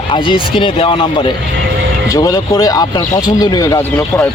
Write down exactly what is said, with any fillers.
আজই স্ক্রিনে দেওয়া নাম্বারে যোগাযোগ করে আপনার পছন্দনীয় গাছগুলো ক্রয়